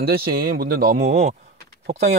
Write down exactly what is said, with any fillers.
안 되신 분들 너무 속상해